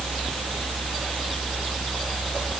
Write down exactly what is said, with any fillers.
(no speech)